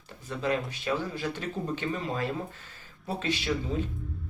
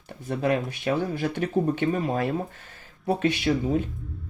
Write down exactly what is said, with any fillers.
Так, забираємо ще один. Вже три кубики ми маємо. Поки що нуль.